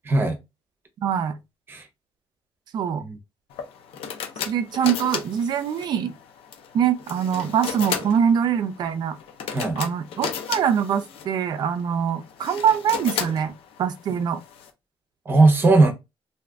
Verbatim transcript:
はい。はい。そう。で、ちゃんと事前に、ね、あの、バスもこの辺で降りるみたいな、はい。あの、オーストラリアのバスって、あの、看板ないんですよね。バス停の。ああ、そうなん。